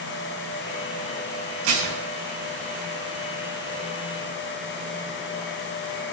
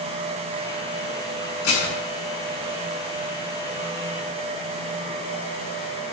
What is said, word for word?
(no speech)